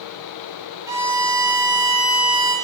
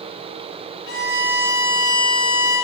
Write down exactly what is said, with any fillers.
(no speech)